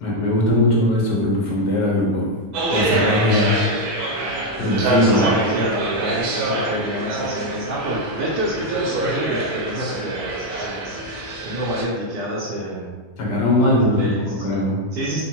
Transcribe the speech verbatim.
Me me gusta mucho eso, que profundidad, tipo, encerrarme en el Sí, sí, sí. libro. cierto, la edición de una sensación es ah, pues, de hecho, he escuchado por ahí experiencias que, eh, uno vaya a en ¿Sacaron más de de los juegos, creo? sí, sí.